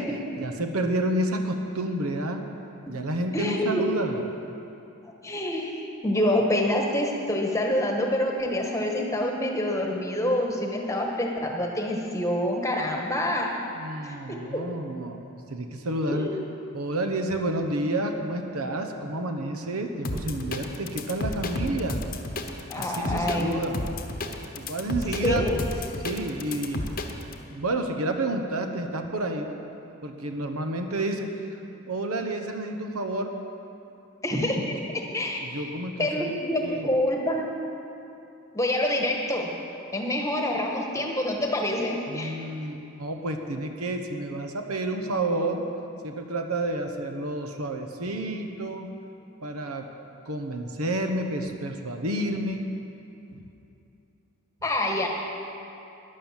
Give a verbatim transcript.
Ya se perdieron esa costumbre, ¿ah? Ya la gente no saluda. Yo apenas te estoy saludando, pero quería saber si estabas medio dormido o si me estabas prestando atención, caramba. No, tenés que saludar. Hola, Eliezer, buenos días, ¿cómo estás? ¿Cómo amanece? Tiempo sin verte, ¿qué tal la familia? Así se saluda. Igual enseguida, sí, y bueno, si quieres preguntarte, estás por ahí, porque normalmente dice, hola, Eliezer, necesito un favor. Yo como Pero disculpa. Voy a lo directo. Es mejor, ahorramos tiempo, ¿no te parece? No, pues tiene que, si me vas a pedir un favor, siempre trata de hacerlo suavecito, para convencerme, persuadirme. Ah, ya.